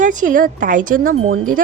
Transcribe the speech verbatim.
ছিল, তাই জন্য মন্দিরে